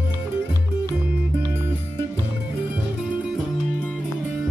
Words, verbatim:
(no speech)